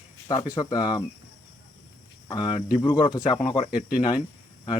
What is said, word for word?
তাৰপিছত ডিব্ৰুগড়ত হৈছে আপোনালোকৰ এইট্টি নাইন,